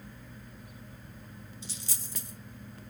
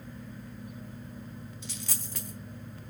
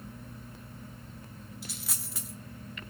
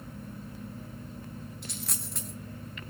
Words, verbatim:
(no speech)